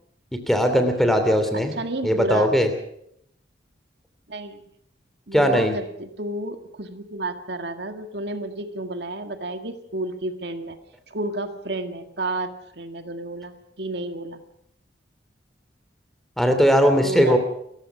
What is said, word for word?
ये क्या गंद फैला दिया उसने? अच्छा नहीं ये बुरा। बताओगे? नहीं, क्या वो नहीं? जब तू खुशबू से बात कर रहा था तो तूने मुझे क्यों बुलाया? बताया कि स्कूल की फ्रेंड है, स्कूल का फ्रेंड है, कार फ्रेंड है, तूने बोला कि नहीं बोला? अरे तो यार वो मिस्टेक हो, बोला।